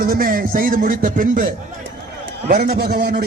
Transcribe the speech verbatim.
செய்து முடித்த பின்பு வருண பகவானுடைய